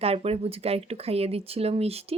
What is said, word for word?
তারপরে পুচকে আরেকটু খাইয়ে দিচ্ছিল মিষ্টি।